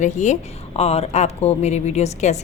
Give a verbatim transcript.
रहिए और आपको मेरे वीडियोस कैसे